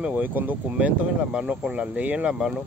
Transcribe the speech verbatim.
Me voy con documentos en la mano, con la ley en la mano.